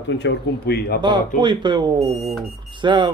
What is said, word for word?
Atunci oricum pui aparatul? Da, pui pe o...